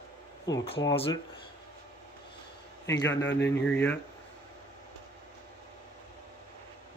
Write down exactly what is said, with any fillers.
Little closet. Ain't got nothing in here yet.